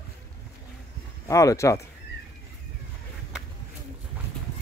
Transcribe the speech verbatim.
Ale czad.